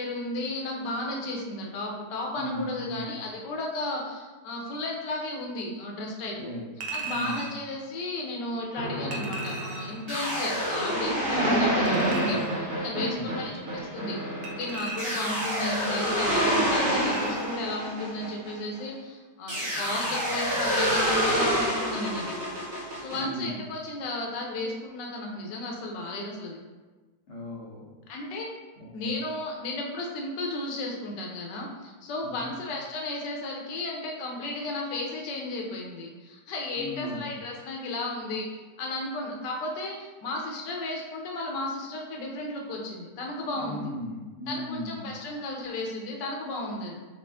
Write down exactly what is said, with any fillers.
ఉంది. నాకు బా నచ్చేసింది ఆ టాప్. టాప్ అనకూడదు హుహుహు. గానీ, అది కూడా ఒక ఆహ్, ఫుల్ లెంగ్త్ లాగే ఉంది. ఆహ్, డ్రెస్ టైపు. హ్మ్. నాకు బా నచ్చేసేసి నేను ఇట్లా అడిగానన్నమాట. ఆహ్, ఇన్‌ఫ్లుయెన్సర్ ఆవిడ ఇన్‌ఫ్లుయెన్సర్ ఆవిడ చూస్తుంది. ఇట్లా వేసుకోగానే చూపిస్తుంది. ఓకే. నాకు కూడా బావుంటుంది. నేను కూడా ఏసుకోవాలి అనుకుంటాను కదా! తీసుకుంటే ఎలా ఉంటుందని చెప్పేసేసి ఆహ్, కాస్ట్ ఎక్కువైనా పర్లేదు చూద్దాం అనుకున్నాను నేను. సో, వన్స్ హుహు. ఇంటికొచ్చిన తర్వాత అది వేసుకున్నాక నాకు నిజంగా అస్సలు బాలేదసలది. ఓహ్! అంటే ఓకే. నేను నేనెప్పుడు సింపుల్ చూజ్ చేసుకుంటాను గదా! సో, హ్మ్. వన్స్ వెస్టర్న్ ఎసేసరికి అంటే కంప్లీట్‌గా నా ఫేసే చేంజ్ అయిపోయింది. ఏంటసల ఈ హుహు. డ్రెస్ నాకిలా ఉంది అని అనుకున్నా. కాపోతే మా సిస్టర్ వేసుకుంటే మళ్ళీ మా సిస్టర్‌కి డిఫరెంట్ లుక్ వచ్చింది. తనకు బావుంది. హుహు. తను కొంచెం హుహుహు. వెస్టర్న్ కల్చర్ వేసింది. తనకు బావుందది.